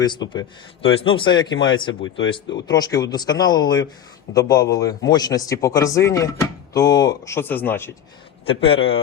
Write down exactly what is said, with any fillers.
виступи. Тобто, ну, все як і мається бути. Тобто, трошки удосконалили, додали мощності по корзині. То що це значить? Тепер